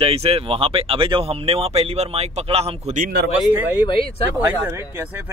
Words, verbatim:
जैसे वहाँ पे अबे जब हमने वहाँ पहली बार माइक पकड़ा हम खुद ही नर्वस थे। वही वही सब भाई कैसे